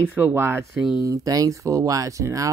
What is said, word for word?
Thanks for watching. Thanks for watching. I'll